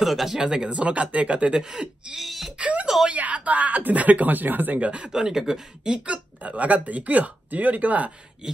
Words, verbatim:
どうか知りませんけど、その過程過程で、行くのやだーってなるかもしれませんが、とにかく、行く、分かった、行くよっていうよりかは、